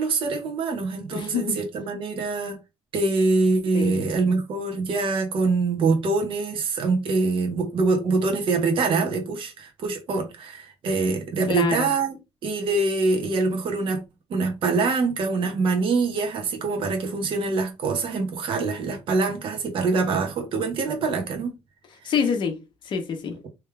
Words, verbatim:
los seres humanos. Entonces, en cierta manera, eh, a lo mejor ya con botones, aunque, bo- bo- botones de apretar, ¿ah? De push, push on, eh, de Claro. apretar y de, y a lo mejor una- unas palancas, unas manillas, así como para que funcionen las cosas, empujar las, las palancas así para arriba, para abajo. ¿Tú me entiendes, palanca, no? Sí, sí, sí, sí, sí, sí.